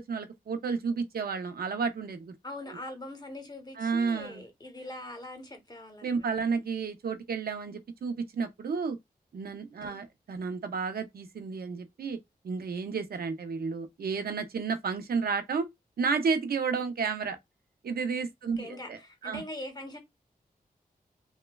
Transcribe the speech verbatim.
చూసిన వాళ్ళకి ఫోటోలు చూపిచ్చేవాళ్ళం. అలవాటుండేది అవును. గుర్తుకు. ఆల్బమ్స్ అన్నీ చూపిచ్చి ఆ! ఇదిలా అలా అని మేము చెప్పేవాళ్ళనమాట. పలానాకి చోటికెళ్ళాం అని జెప్పి చూపిచ్చినప్పుడు నన్ ఆహ్, తనంత బాగా తీసింది అని జెప్పి ఇంక ఏం జేశారంటే వీళ్ళు ఏదన్నా చిన్న ఫంక్షన్ రాటం, నా చేతికివ్వడం కెమెరా. ఇది ఓకే. తీస్తుంది ఇంగ అంటే. ఆ! అంటే ఇంగ ఏ ఫంక్షన్